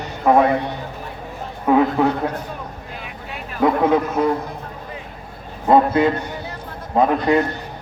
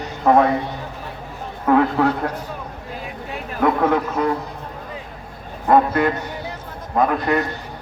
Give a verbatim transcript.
সবাই প্রবেশ করেছেন। লক্ষ লক্ষ ভক্তের মানুষের